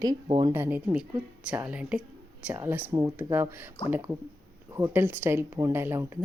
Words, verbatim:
కాబట్టి బోండా అనేది మీకు చాలా అంటే చాలా స్మూత్గా మనకు హోటల్ స్టైల్ బోండా ఎలా ఉంటుందో